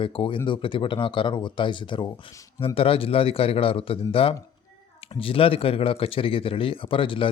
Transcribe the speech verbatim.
ಬೇಕು ಎಂದು ಪ್ರತಿಭಟನಾಕಾರರು ಒತ್ತಾಯಿಸಿದರು. ನಂತರ ಜಿಲ್ಲಾಧಿಕಾರಿಗಳ ವೃತ್ತದಿಂದ ಜಿಲ್ಲಾಧಿಕಾರಿಗಳ ಕಚೇರಿಗೆ ತೆರಳಿ ಅಪರ ಜಿಲ್ಲಾ